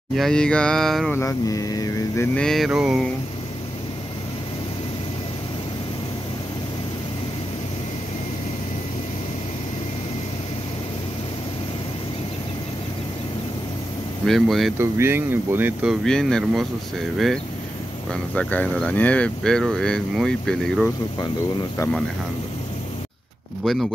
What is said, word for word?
Ya llegaron las nieves de enero. Bien bonito, bien bonito, bien hermoso se ve cuando está cayendo la nieve, pero es muy peligroso cuando uno está manejando. Bueno,